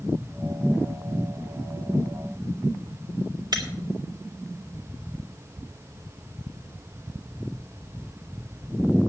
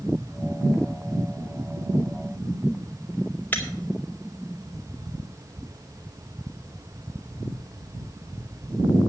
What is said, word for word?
(no speech)